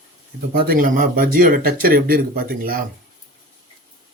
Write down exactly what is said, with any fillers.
இப்போ பார்த்தீங்களாம்மா பஜ்ஜியோட டெக்ஸ்சர் எப்படி இருக்குது பார்த்தீங்களா?